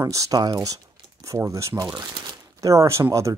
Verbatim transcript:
different styles for this motor. There are some other